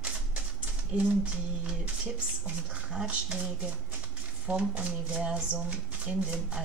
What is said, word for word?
in die Tipps und Ratschläge vom Universum in den